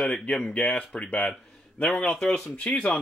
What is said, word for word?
Let it give them gas pretty bad. And then we're going to throw some cheese on